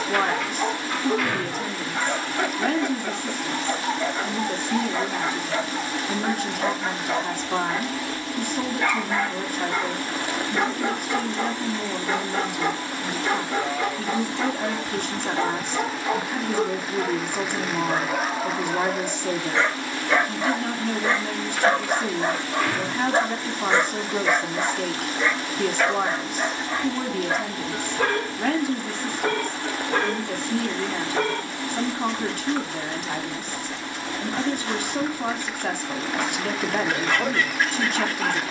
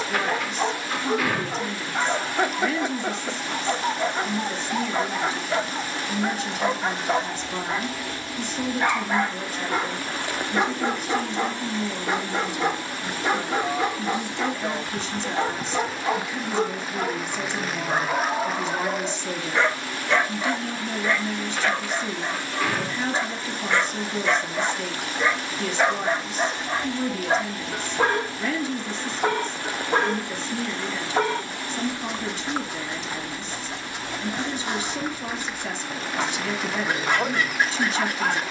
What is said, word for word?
Wives, the attendants, managing assistants, and even senior managers. The merchant happened to pass by, he sold it to them for a trifle, and figured it to be worth more when he wanted, and could. He grew good by patience at last, and cut his way through the insulting mob with his wily slogan. He did not know what measures to pursue, or how to rectify so gross a mistake. The esquires, who were the attendants, Randu's assistants, and with a senior manager, some conquered two of their antagonists, and others were so far successful as to get the better of two chieftains